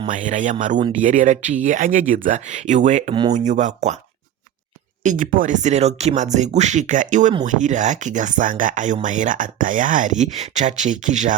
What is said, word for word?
mahera y'amarundi yari yaraciye anyegeza iwe mu nyubakwa. Igipolisi rero kimaze gushika iwe muhira kigasanga ayo mahera atayahari, caciye kija